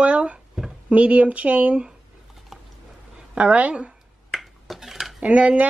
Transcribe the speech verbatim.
oil, medium chain. All right. And then now